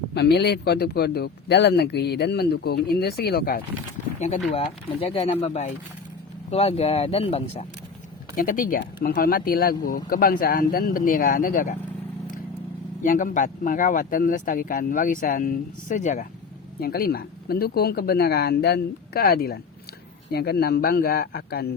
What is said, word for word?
memilih produk-produk dalam negeri dan mendukung industri lokal. Yang kedua, menjaga nama baik keluarga dan bangsa. Yang ketiga, menghormati lagu, kebangsaan, dan bendera negara. Yang keempat, merawat dan melestarikan warisan sejarah. Yang kelima, mendukung kebenaran dan keadilan. Yang keenam, bangga akan